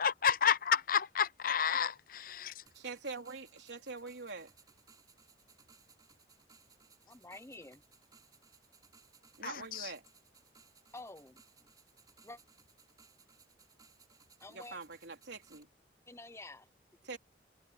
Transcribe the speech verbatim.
Chantel, where, Chantel, where you at? I'm right here. Not where you at. Oh. Right. Your phone breaking up. Text me. You know, yeah. Text